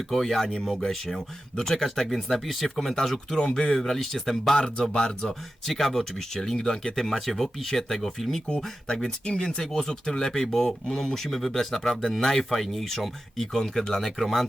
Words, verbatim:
tylko ja nie mogę się doczekać, tak więc napiszcie w komentarzu, którą wy wybraliście, jestem bardzo, bardzo ciekawy. Oczywiście link do ankiety macie w opisie tego filmiku, tak więc im więcej głosów, tym lepiej, bo no, musimy wybrać naprawdę najfajniejszą ikonkę dla nekromanty.